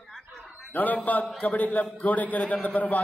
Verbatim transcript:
Nolombat Kabaddi Club Godekere ತಂಡ ಪರವಾಗಿ